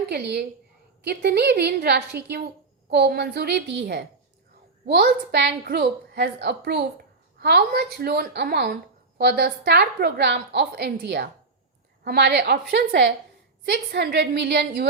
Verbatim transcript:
के लिए कितनी ऋण राशि की को मंजूरी दी है? World Bank Group has approved how much loan amount for the START program of India? हमारे ऑप्शंस है six hundred million U